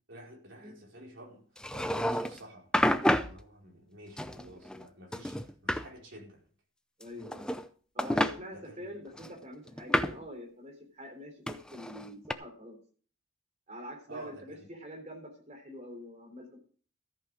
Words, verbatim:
رحلة رحلة سفاري شرم الصحراء ماشي مفيش مفيش حاجة تشدك. ايوه اه اسمها سفاري بس انت ما بتعملش حاجة اه انت ماشي في حاجة ماشي في الصحراء خلاص. على عكس بقى انت ماشي في حاجات جنبك شكلها حلو قوي وعمال